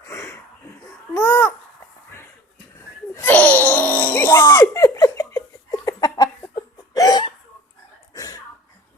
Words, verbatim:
Bu.